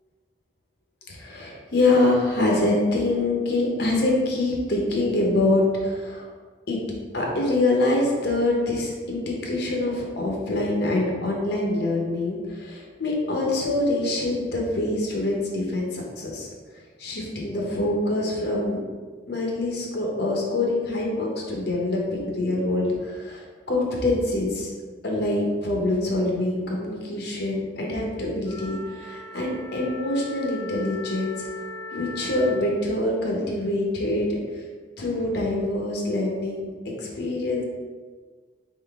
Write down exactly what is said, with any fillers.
Yeah, as I thinking, as I keep thinking about it, I realize that this integration of offline and online learning may also reshape the way students define success, shifting the focus from merely sco- uh, scoring high marks to developing real world competencies like problem solving, communication, adaptability, and emotional intelligence, which are better cultivated through diverse learning experience